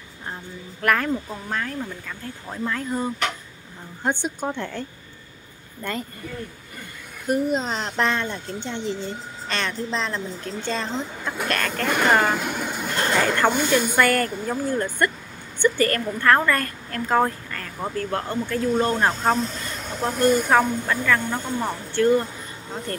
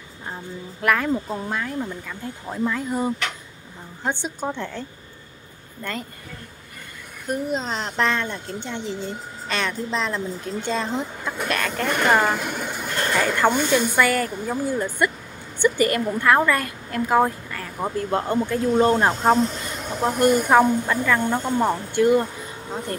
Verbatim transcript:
um, lái một con máy mà mình cảm thấy thoải mái hơn uh, hết sức có thể. Đấy. Thứ uh, ba là kiểm tra gì nhỉ? À, thứ ba là mình kiểm tra hết tất cả các uh, hệ thống trên xe, cũng giống như là xích. Xích thì em cũng tháo ra, em coi à có bị vỡ một cái du lô nào không, nó có hư không, bánh răng nó có mòn chưa. Đó thì